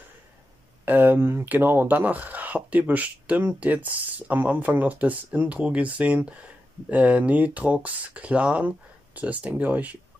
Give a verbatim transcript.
Ähm, genau, und danach habt ihr bestimmt jetzt am Anfang noch das Intro gesehen, äh, Nitrox Clan. Zuerst denkt ihr euch,